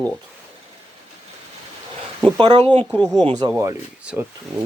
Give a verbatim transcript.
Ну, поролон кругом завалюється. От